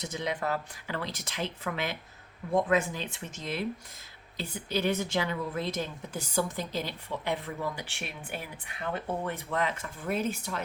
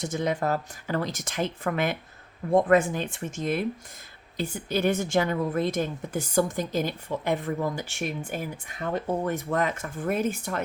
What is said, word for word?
to deliver, and I want you to take from it what resonates with you. It's, it is a general reading, but there's something in it for everyone that tunes in. It's how it always works. I've really started